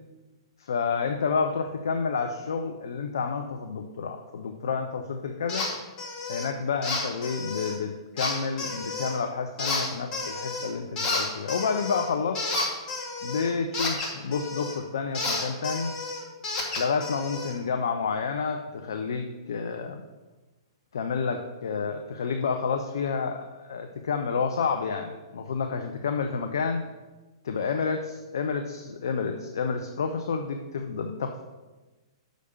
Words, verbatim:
فانت بقى بتروح تكمل على الشغل اللي انت عملته في الدكتوراه. في الدكتوراه انت وصلت لكذا، هناك بقى انت ايه بتكمل بتعمل ابحاث ثانيه في نفس الحته اللي انت شغال فيها. وبعدين بقى خلصت بتشوف بص دكتور ثانيه في مكان ثاني لغايه ما ممكن جامعه معينه تخليك تعمل لك تخليك بقى خلاص فيها تكمل. هو صعب يعني، المفروض انك عشان تكمل في مكان تبقى اميريتس اميريتس اميريتس اميريتس بروفيسور، دي تفضل تاخد